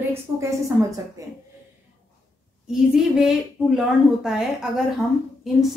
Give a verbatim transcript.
Tricks को कैसे समझ सकते हैं। इजी वे टू लर्न होता है अगर हम इन